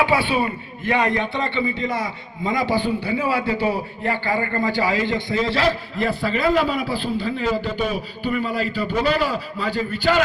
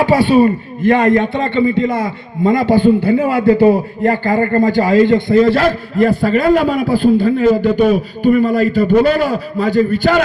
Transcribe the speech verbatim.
पासून या यात्रा कमिटीला मनापासून धन्यवाद देतो। या कार्यक्रमाचे आयोजक संयोजक या सगळ्यांना मनापासून धन्यवाद देतो। तुम्ही मला इथं बोलवलं, माझे विचार